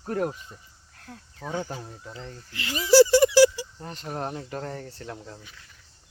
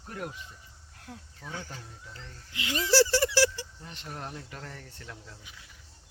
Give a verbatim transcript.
করে উঠছে পরে তো আমি ডরাই গেছি আসলে অনেক ডরাই গেছিলাম আমি